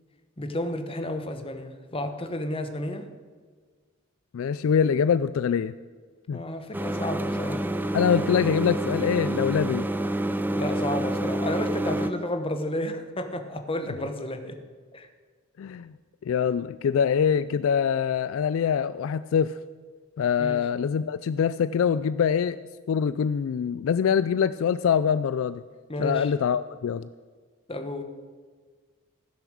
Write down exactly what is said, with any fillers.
بتلاقيهم مرتاحين قوي في اسبانيا، فاعتقد ان هي اسبانيه. ماشي، وهي الاجابه البرتغاليه. اه فكره صعبه بصراحه. انا قلت لك اجيب لك سؤال ايه لولبي. لا صعبه بصراحه، انا قلت انت هتقول لي اللغه البرازيليه هقول لك برازيليه. يلا كده ايه كده، انا ليا واحد صفر. ماشي. فلازم بقى تشد نفسك كده وتجيب بقى ايه سكور يكون، لازم يعني تجيب لك سؤال صعب بقى المره دي عشان على الاقل ماشي. تعوض. يلا. طب